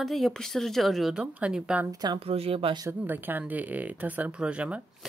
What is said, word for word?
Yapıştırıcı arıyordum. Hani ben bir tane projeye başladım da kendi e, tasarım projeme.